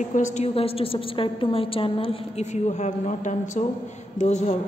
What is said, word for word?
request you guys to subscribe to my channel if you have not done so. Those who have